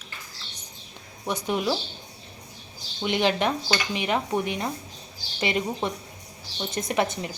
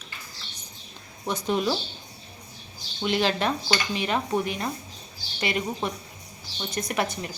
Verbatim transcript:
వస్తువులు ఉల్లిగడ్డ, కొత్తిమీర, పుదీనా, పెరుగు, వచ్చేసి పచ్చిమిరపకాయ.